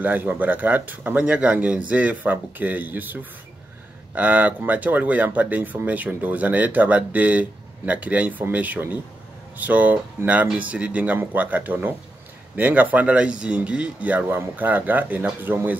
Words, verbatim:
Allahi wa barakatuh. Amanya gange nze Fabuke Yusuf. Uh, kumacha waliwe yampadde information doza na yetabadde na kiria information. So na misleadinga mu kwa katono. Nenga fundraising ya lwa mukaga enaku z'omwezi